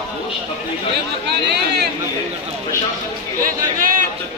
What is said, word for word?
प्रशासन